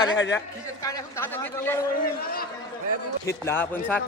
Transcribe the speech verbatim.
इथला आपण साखर